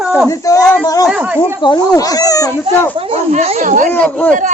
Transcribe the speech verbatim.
Tani to, maaf, aku kalau, tani to,